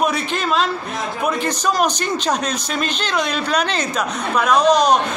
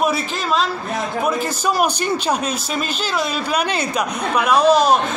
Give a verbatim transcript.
¿Por qué, man? Porque somos hinchas del semillero del planeta. Para vos.